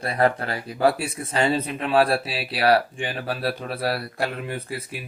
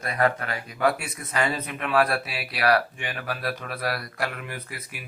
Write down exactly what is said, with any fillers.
हर तरह के। बाकी इसके साइन एंड सिम्टम आ जाते हैं कि जो है ना बंदा थोड़ा सा कलर में उसकी स्किन